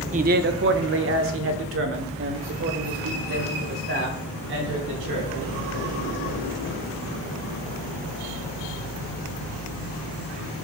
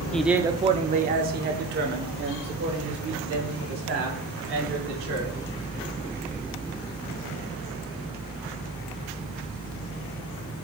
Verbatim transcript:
He did accordingly as he had determined, and supporting his feet then with the staff, entered the church.